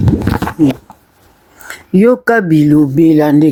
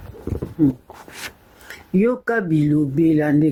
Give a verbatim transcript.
Yo kabilo belande